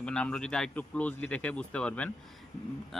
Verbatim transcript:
আমরা যদি আরেকটু ক্লোজলি দেখে বুঝতে পারবেন